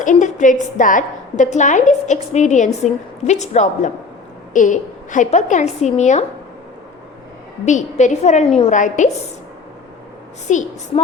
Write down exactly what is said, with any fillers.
interprets that the client is experiencing which problem? A. Hypercalcemia. B. Peripheral neuritis. C. Small